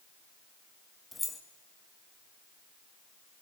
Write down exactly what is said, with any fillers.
(no speech)